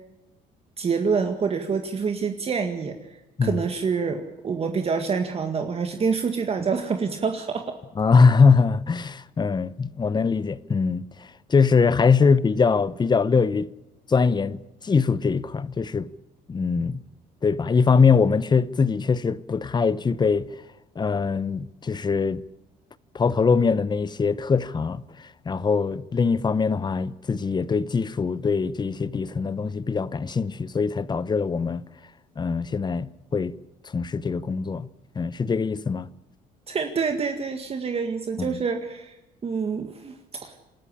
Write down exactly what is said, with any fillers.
结论，或者说提出一些建议，可能嗯。是我比较擅长的，我还是跟数据打交道比较好。啊，嗯，我能理解，嗯，就是还是比较比较乐于钻研技术这一块儿，就是嗯，对吧？一方面我们确自己确实不太具备，嗯，就是抛头露面的那一些特长，然后另一方面的话，自己也对技术对这一些底层的东西比较感兴趣，所以才导致了我们嗯现在会从事这个工作，嗯，是这个意思吗？对对对对，是这个意思，就嗯。是，嗯，